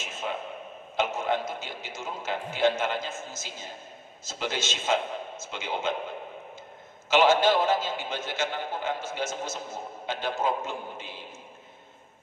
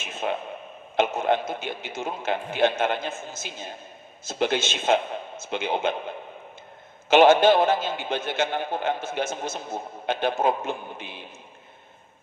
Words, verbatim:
syifa. Al-Quran itu diturunkan diantaranya fungsinya sebagai syifa, sebagai obat. Kalau ada orang yang dibacakan Al-Quran terus nggak sembuh-sembuh, ada problem di